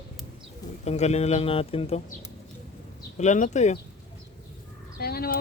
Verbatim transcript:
Tanggalin na lang natin to. Wala na to eh. Kaya nga